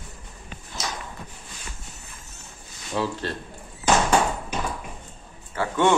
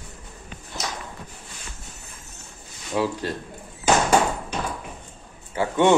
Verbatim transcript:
Oke. Kaku.